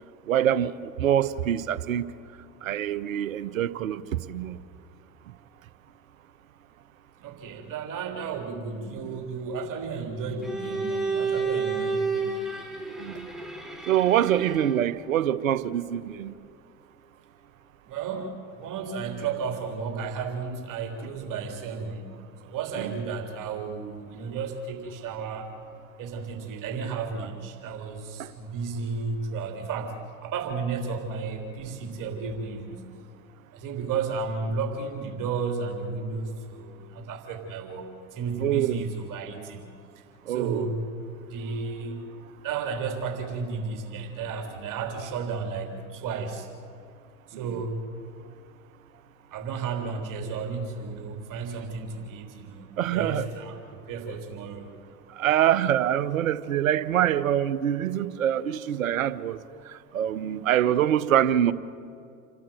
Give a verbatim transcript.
wider mo- more space, I think I will enjoy Call of Duty more. Okay, that that that will be good. You you actually enjoy the game more. You actually enjoy the game more. So what's your evening like? What's your plans for this evening? Well, once I clock out from work, I haven't. I close by seven. So once I do that, I will you know just take a shower, get something to eat. I didn't have lunch. I was busy throughout. In fact, apart from the network, my P C itself gave me issues. I think because I'm locking the doors and the windows to not affect my work. It seems the P C is Oh, overheating. So oh, the that what I just practically did this entire afternoon. I had to shut down like twice. So I've not had lunch yet, so I'll need to, you know, find something to eat, you know, rest and prepare for tomorrow. Uh, I was honestly like my um the little uh, issues I had was um I was almost running